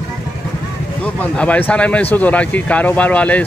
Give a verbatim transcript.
अब ऐसा नहीं महसूस हो रहा कि कारोबार वाले